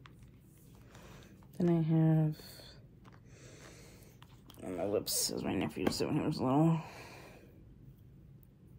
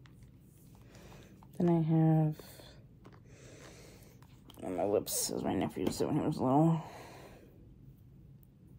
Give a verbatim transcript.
Then I have, on my lips is my nephew's seven hundred little.